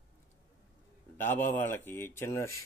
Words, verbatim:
డాబా వాళ్ళకి చిన్న